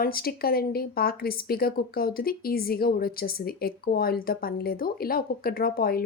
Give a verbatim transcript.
Non stick కదండి, బాగా క్రిస్పీగా కుక్ అవుతుంది, ఈజీగా ఉడొచ్చేస్తుంది, ఎక్కువ ఆయిల్తో పని లేదు. ఇలా ఒక్కొక్క డ్రాప్ ఆయిల్